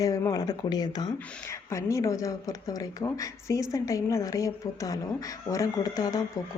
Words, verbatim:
வேகமாக வளரக்கூடியது தான். பன்னீர் ரோஜாவை பொறுத்த வரைக்கும் சீசன் டைமில் நிறைய பூத்தாலும் உரம் கொடுத்தா தான் பூக்கும்.